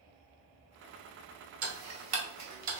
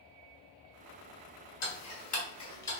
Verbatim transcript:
(no speech)